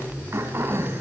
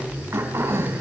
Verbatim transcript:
(no speech)